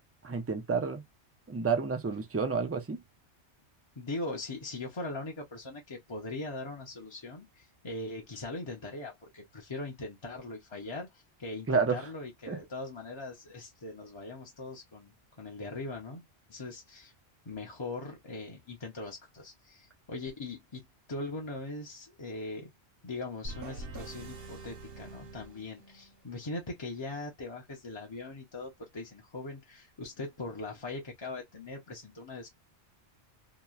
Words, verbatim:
a intentar dar una solución o algo así. Digo, si, si yo fuera la única persona que podría dar una solución, eh, quizá lo intentaría, porque prefiero intentarlo y fallar que Claro, intentarlo y que de todas maneras este, nos vayamos todos con, con el de arriba, ¿no? Entonces, mejor eh, intento las cosas. Oye, ¿y, y tú alguna vez, eh, digamos, una situación hipotética, ¿no? También, imagínate que ya te bajas del avión y todo, pero te dicen, joven, usted por la falla que acaba de tener presentó una